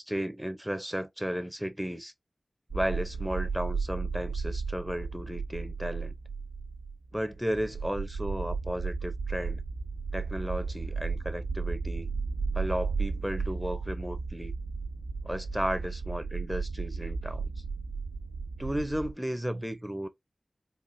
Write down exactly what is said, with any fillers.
sustain infrastructure in cities, while small towns sometimes struggle to retain talent. But there is also a positive trend. Technology and connectivity allow people to work remotely or start small industries in towns. Tourism plays a big role